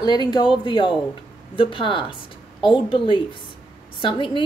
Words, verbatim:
letting go of the old, the past, old beliefs. Something needs